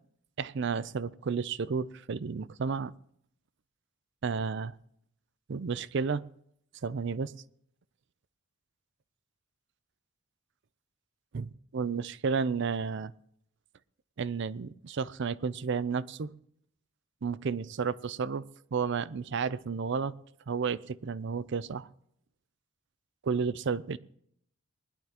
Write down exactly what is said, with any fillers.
إحنا سبب كل الشرور في المجتمع. آه المشكلة، ثواني بس. والمشكلة إن إن الشخص ما يكونش فاهم نفسه، ممكن يتصرف تصرف هو ما مش عارف إنه غلط، فهو يفتكر إن هو كده صح. كل ده بسبب